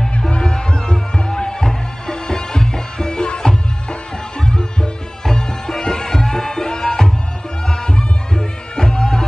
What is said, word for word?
(no speech)